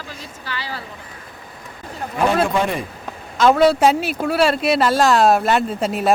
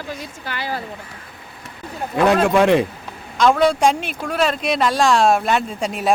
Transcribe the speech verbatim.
அவ்வளவு தண்ணி குளிரா இருக்கு, நல்லா விளையாடுது தண்ணியில.